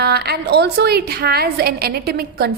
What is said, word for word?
Uh, and also it has an anatomic confusion